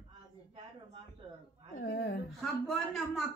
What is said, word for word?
Habon